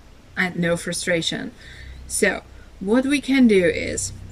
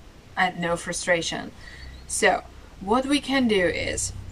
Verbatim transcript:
and no frustration. So what we can do is